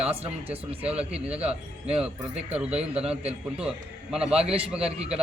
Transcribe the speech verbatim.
ఆశ్రమం చేస్తున్న సేవలకి నిజంగా నేను ప్రత్యేక హృదయం ధన్యవాదాలు తెలుపుకుంటూ మన భాగ్యలక్ష్మి గారికి ఇక్కడ